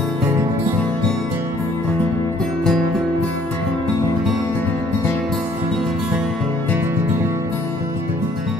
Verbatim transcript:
(no speech)